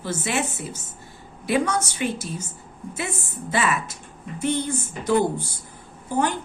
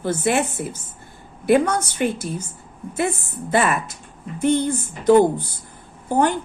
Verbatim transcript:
possessives, demonstratives, this, that, these, those, point